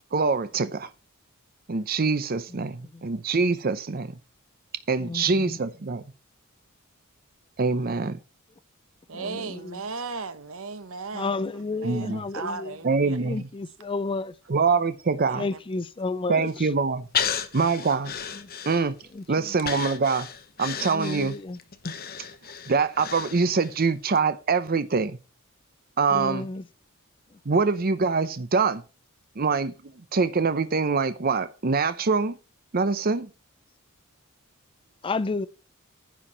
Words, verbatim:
Glory to God. In Jesus' name. In Jesus' name. In Jesus' name. Amen. Amen. Amen. Hallelujah. Hallelujah. Hallelujah. Amen. Thank you so much. Glory to God. Thank you so much. Thank you, Lord. My God. Mm. Listen, woman of God, I'm telling you that you said you tried everything. Um, yes. What have you guys done? Like taking everything like what? Natural medicine? I do